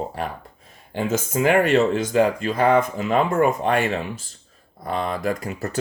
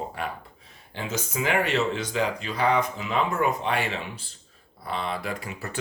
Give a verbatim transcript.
app. And the scenario is that you have a number of items uh, that can participate